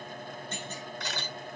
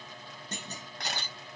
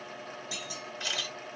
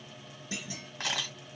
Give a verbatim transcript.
(no speech)